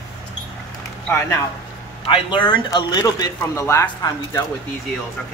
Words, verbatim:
Uh, now, I learned a little bit from the last time we dealt with these eels, okay?